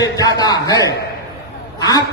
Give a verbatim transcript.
ज्यादा है। आप